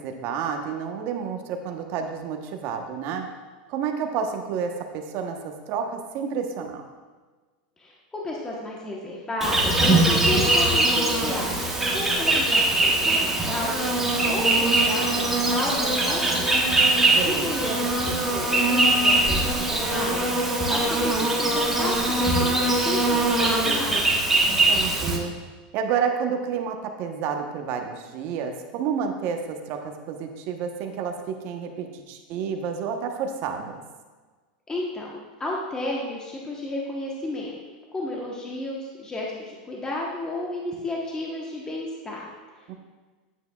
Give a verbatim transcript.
reservado e não demonstra quando está desmotivado, né? Como é que eu posso incluir essa pessoa nessas trocas sem pressionar? Com pessoas mais reservadas, sugira momentos sociais, como comunicação visual ou atividades em pausas ativas. Incluir essas pessoas nas interações profissionais ajuda a sentir parte do grupo sem forçar demais. Entendi. E agora, quando o clima está pesado por vários dias, como manter essas trocas positivas sem que elas fiquem repetitivas ou até forçadas? Então, alterne os tipos de reconhecimento, como elogios, gestos de cuidado ou iniciativas de bem-estar.